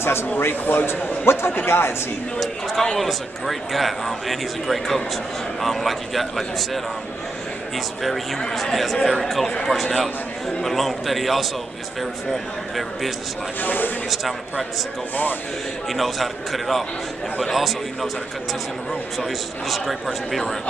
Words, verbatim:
Has some great quotes. What type of guy is he? Coach Caldwell is a great guy, um, and he's a great coach. Um, like you got, like you said, um, he's very humorous and he has a very colorful personality. But along with that, he also is very formal, very businesslike. When it's time to practice and go hard, he knows how to cut it off. But also, he knows how to cut tension in the room. So he's just a great person to be around.